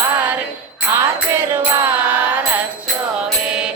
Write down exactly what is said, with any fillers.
ஆறு ஆர் பெறுவார் அச்சோவே.